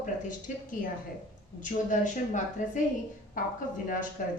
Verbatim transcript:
प्रतिष्ठित किया है, जो दर्शन मात्र से ही पाप का विनाश कर